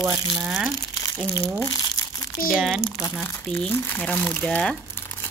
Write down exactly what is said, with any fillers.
warna ungu dan warna pink, merah muda.